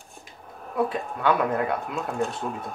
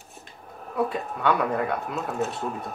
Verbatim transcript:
Ok, mamma mia ragazzi, fammi cambiare subito.